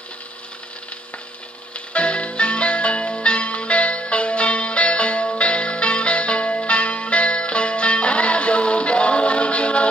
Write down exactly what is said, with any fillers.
(no speech)